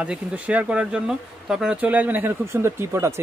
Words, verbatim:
আজকে কিন্তু শেয়ার করার জন্য। তো আপনারা চলে আসবেন, এখানে খুব সুন্দর টিপট আছে।